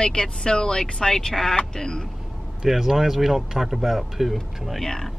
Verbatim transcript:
like get so like sidetracked and. Yeah, as long as we don't talk about poo tonight. Yeah.